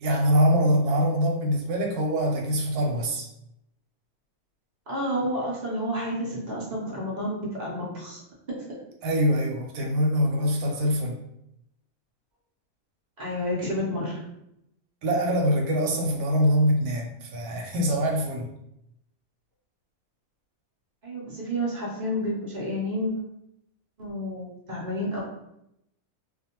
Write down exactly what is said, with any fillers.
يعني العرض العرض ده بالنسبة لك هو تجهيز فطار بس؟ اه، هو اصلا هو حاسس انت اصلا في رمضان بيبقى المطبخ. أيوه أيوه، بتعملوا لنا وجبات فطار زي الفل. ايوه، يكسبك مره. لا، أغلب الرجالة أصلا في نهار رمضان بتنام فيعني صباح الفل. ايوه، بس في ناس حرفيا بيبقوا شقيانين وتعبانين